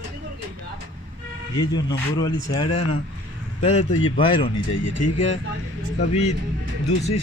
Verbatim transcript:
ये जो नंबर वाली साइड है ना, पहले तो ये बाहर होनी चाहिए, ठीक है। कभी दूसरी